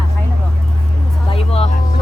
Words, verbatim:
ใครล่ะบ่ได้บ่